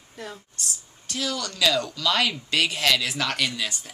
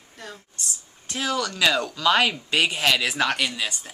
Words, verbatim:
No. Still, no. My big head is not in this thing.